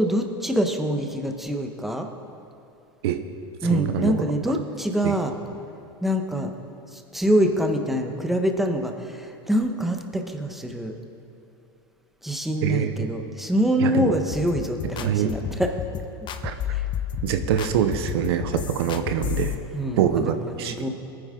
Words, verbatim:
どっちが衝撃が強いか。え、うん、なんかね、どっちがなんか強いかみたいなの比べたのがなんかあった気がする。自信ないけど、相撲の方が強いぞって話になった。絶対そうですよね。裸なわけなんで、防具がないし。